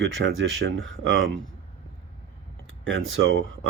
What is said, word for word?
good transition. Um, and so